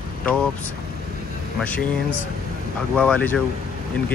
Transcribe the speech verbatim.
tops, machines, भगवा वाली जो इनकी